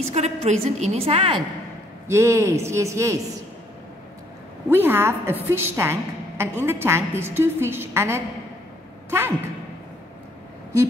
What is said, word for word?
He's got a present in his hand. Yes, yes, yes. We have a fish tank, and in the tank there's two fish and a tank. He